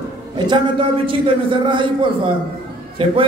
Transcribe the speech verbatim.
Échame todo el bichito y me cerras ahí, porfa. ¿Se puede?